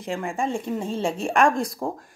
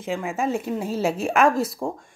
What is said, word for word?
मैदा, लेकिन नहीं लगी। अब इसको